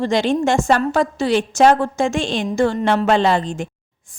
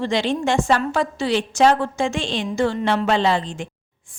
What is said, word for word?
ಮಾಡುವುದರಿಂದ ಸಂಪತ್ತು ಹೆಚ್ಚಾಗುತ್ತದೆ ಎಂದು ನಂಬಲಾಗಿದೆ.